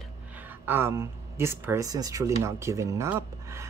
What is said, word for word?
um, this person is truly not giving up.